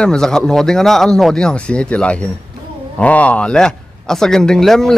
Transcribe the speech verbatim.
มันจะขัดหลอดดิ้งนะอันหลอดดิ้งหางสีจะลายเห็นอ๋อแล้วอาศัยกันดึงเล่ม